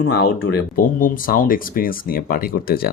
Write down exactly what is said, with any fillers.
কোনো আউটডোরে boom boom sound experience নিয়ে পার্টি করতে যান,